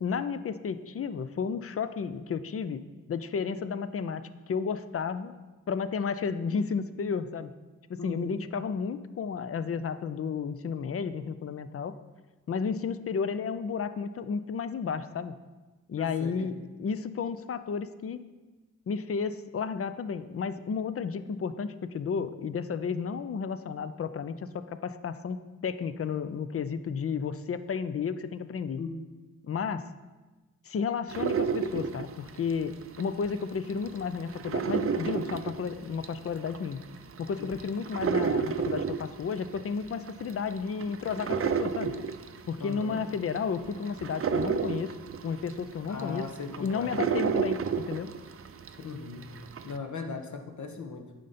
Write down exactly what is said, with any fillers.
na minha perspectiva, foi um choque que eu tive da diferença da matemática que eu gostava para matemática de ensino superior, sabe? Tipo assim, eu me identificava muito com as exatas do ensino médio, do ensino fundamental, mas o ensino superior ele é um buraco muito, muito mais embaixo, sabe? E aí, isso foi um dos fatores que me fez largar também. Mas uma outra dica importante que eu te dou, e dessa vez não relacionado propriamente à sua capacitação técnica no, no quesito de você aprender o que você tem que aprender, mas se relacione com as pessoas, cara, porque uma coisa que eu prefiro muito mais na minha faculdade, mas de novo, isso é uma particularidade minha, uma coisa que eu prefiro muito mais na faculdade que eu faço hoje é que eu tenho muito mais facilidade de entrosar com as pessoas, sabe? Porque numa federal eu fui para uma cidade que eu não conheço, com pessoas que eu não conheço, ah, e não me adaptei muito bem, entendeu? Não, é verdade, isso acontece muito.